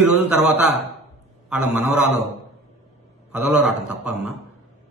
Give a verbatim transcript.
ఈ రోజుల తర్వాత వాళ్ళ మనవరాలు పదవిలో రావటం తప్ప అమ్మా.